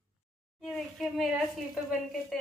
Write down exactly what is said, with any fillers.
ये देखिए मेरा स्लीपर बन के